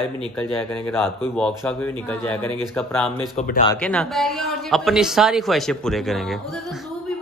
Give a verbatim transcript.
भी निकल जाया करेंगे, रात को वॉक शॉक भी निकल हाँ। जाया करेंगे, इसका प्राम में इसको बिठा के ना अपनी सारी ख्वाहिशें पूरे करेंगे।